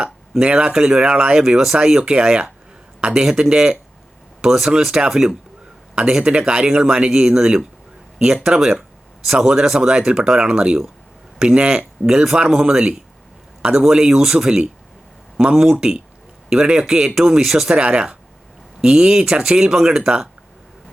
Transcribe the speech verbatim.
നേതാക്കളിൽ ഒരാളായ വ്യവസായിയൊക്കെയായ അദ്ദേഹത്തിൻ്റെ പേഴ്സണൽ സ്റ്റാഫിലും അദ്ദേഹത്തിൻ്റെ കാര്യങ്ങൾ മാനേജ് ചെയ്യുന്നതിലും എത്ര പേർ സഹോദര സമുദായത്തിൽപ്പെട്ടവരാണെന്നറിയോ? പിന്നെ ഗൾഫാർ മുഹമ്മദ് അലി, അതുപോലെ യൂസുഫ് അലി, മമ്മൂട്ടി, ഇവരുടെയൊക്കെ ഏറ്റവും വിശ്വസ്തരാരാ? ഈ ചർച്ചയിൽ പങ്കെടുത്ത